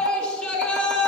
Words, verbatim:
(no speech)